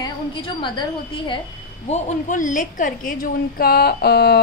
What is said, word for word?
उनकी जो मदर होती है वो उनको लिख करके जो उनका